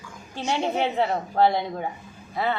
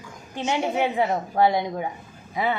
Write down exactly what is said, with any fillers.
తినండి ఫ్రెండ్స్ వాళ్ళని కూడా